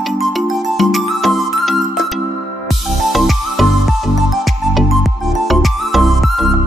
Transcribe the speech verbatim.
(no speech)